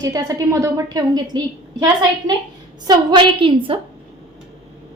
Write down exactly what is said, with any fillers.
त्यासाठी मधोमध ठेवून घेतली. ह्या साईडने सव्वा एक इंच